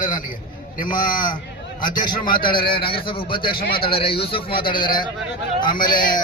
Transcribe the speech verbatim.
ನನಗೆ ನಿಮ್ಮ ಅಧ್ಯಕ್ಷರು ಮಾತಾಡಿದ್ದಾರೆ, ನಗರಸಭೆ ಉಪಾಧ್ಯಕ್ಷರು ಮಾತಾಡಿದ್ದಾರೆ, ಯೂಸುಫ್ ಮಾತಾಡಿದ್ದಾರೆ, ಆಮೇಲೆ